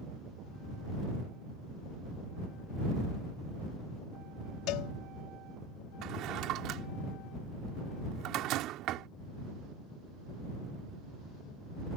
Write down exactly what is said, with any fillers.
(no speech)